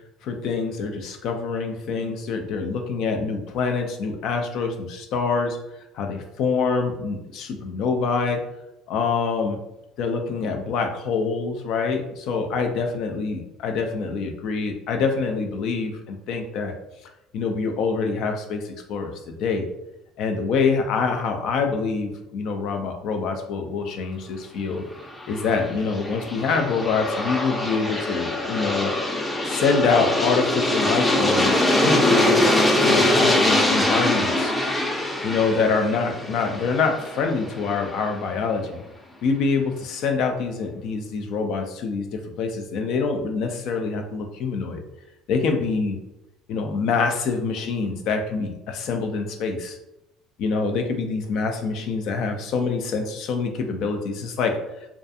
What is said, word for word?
for things. They're discovering things. They're, they're looking at new planets, new asteroids, new stars, how they form, supernovae. Um, they're looking at black holes, right? So I definitely, I definitely agree. I definitely believe and think that, you know, we already have space explorers today. And the way I, how I believe, you know, robot, robots will, will change this field is that, you know, once we have robots, we will be able to, you know, send out artificial life forms into environments, you know, that are not not they're not friendly to our our biology. We'd be able to send out these these these robots to these different places, and they don't necessarily have to look humanoid. They can be, you know, massive machines that can be assembled in space. You know, they could be these massive machines that have so many sensors, so many capabilities. It's like